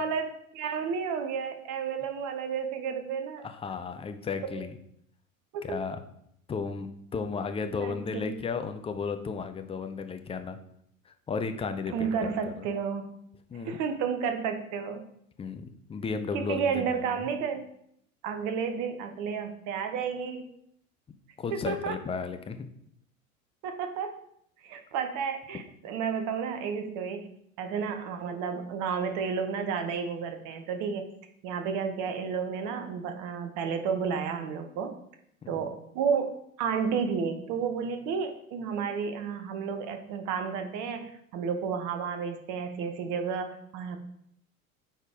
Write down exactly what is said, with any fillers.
वाला स्कैम नहीं हो गया, एमएलएम वाला जैसे करते हैं ना। हाँ एग्जैक्टली। क्या, तुम तुम आगे दो हाँ बंदे जी। लेके आओ, उनको बोलो तुम आगे दो बंदे लेके आना, और ये कहानी तुम रिपीट कर करते रहो। सकते हो। हम्म। तुम कर सकते हो। हम्म, बीएमडब्ल्यू किसी के इंजन अंडर काम नहीं कर। अगले दिन अगले हफ्ते आ जाएगी। खुद से चल पाया लेकिन। पता है, मैं बताऊँ ना एक स्टोरी। ऐसे ना हाँ, मतलब गांव में तो ये लोग ना ज्यादा ही वो करते हैं, तो ठीक है। यहाँ पे क्या किया इन लोग ने ना, ब- अ, पहले तो बुलाया हम लोग को। तो हम्म। वो आंटी थी एक, तो वो बोली कि हमारी हाँ, हम लोग ऐसे काम करते हैं, हम लोग को वहां वहां भेजते हैं ऐसी ऐसी जगह। और